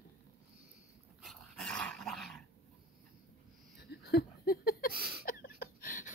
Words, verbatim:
(no speech)